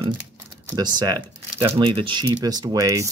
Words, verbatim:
the set. Definitely the cheapest way